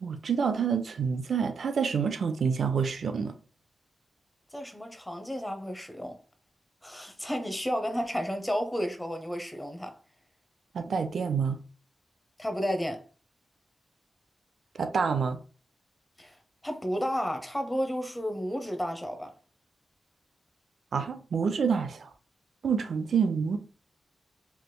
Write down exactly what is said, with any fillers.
我知道它的存在，它在什么场景下会使用呢？在什么场景下会使用？在你需要跟它产生交互的时候，你会使用它。它带电吗？它不带电，它大吗？它不大，差不多就是拇指大小吧。啊，拇指大小，不常见拇。